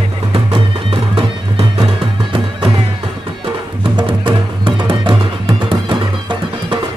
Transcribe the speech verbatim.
(no speech)